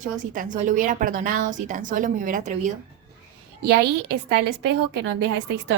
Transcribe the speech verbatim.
si tan solo hubiera perdonado, si tan solo me hubiera atrevido. Y ahí está el espejo que nos deja esta historia.